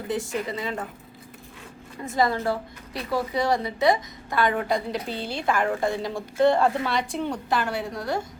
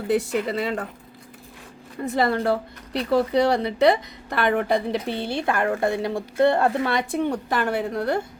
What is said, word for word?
ഉദ്ദേശിച്ചേക്കുന്നത്. കണ്ടോ, മനസ്സിലാകുന്നുണ്ടോ? പീക്കോക്ക് വന്നിട്ട് താഴോട്ട് അതിൻ്റെ പീലി, താഴോട്ട് അതിൻ്റെ മുത്ത്, അത് മാച്ചിങ് മുത്താണ് വരുന്നത്.